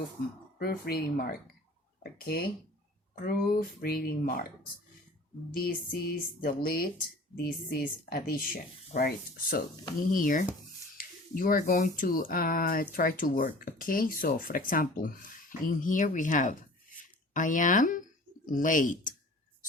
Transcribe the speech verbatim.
proofreading mark. Okay, proofreading marks. This is delete, this is addition, right? So in here you are going to uh, try to work. Okay, so for example, in here we have I am late.